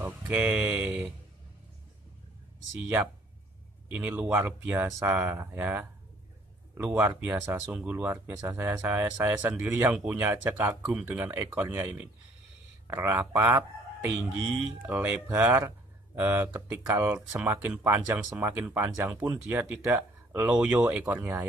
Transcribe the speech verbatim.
Oke, siap. Ini luar biasa ya, luar biasa, sungguh luar biasa. Saya saya saya sendiri yang punya aja kagum dengan ekornya ini. Rapat, tinggi, lebar. E, ketika semakin panjang semakin panjang pun dia tidak loyo ekornya.